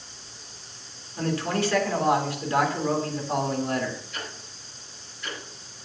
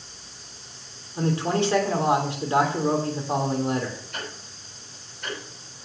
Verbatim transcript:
On the twenty-second of August, the doctor wrote me the following letter.